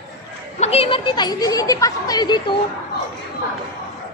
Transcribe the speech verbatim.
Mag-gamer tayo, hindi pasok tayo dito.